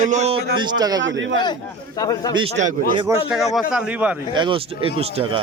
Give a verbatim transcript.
বিশ টাকা করে বিশ টাকা করে একুশ টাকা বস্তা লিভারি একুশ টাকা